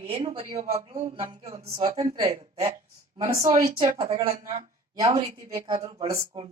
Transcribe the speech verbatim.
ಏನು ಬರೆಯುವಾಗ್ಲೂ ನಮ್ಗೆ ಒಂದು ಸ್ವಾತಂತ್ರ್ಯ ಇರುತ್ತೆ. ಮನಸೋ ಇಚ್ಛೆ ಪದಗಳನ್ನ ಯಾವ ರೀತಿ ಬೇಕಾದ್ರೂ ಬಳಸ್ಕೊಂಡು